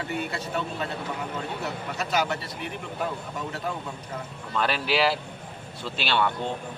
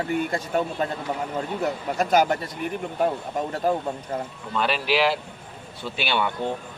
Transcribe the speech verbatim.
Dikasih tahu mukanya ke Bang Anwar juga, bahkan sahabatnya sendiri belum tahu. Apa udah tahu Bang sekarang? Kemarin dia syuting sama aku,